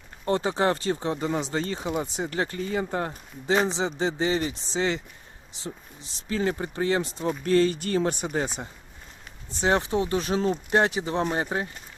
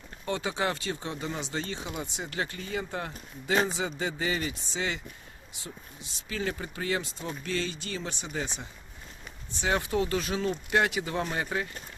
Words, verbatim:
Отака автівка до нас доїхала. Це для клієнта Денза Д дев'ять. Це спільне підприємство бі ай ді і Мерседеса. Це авто в довжину п'ять і два метри.